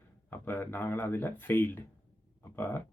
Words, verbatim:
அப்போ நாங்களாம் அதில் ஃபெயில்டு. அப்போ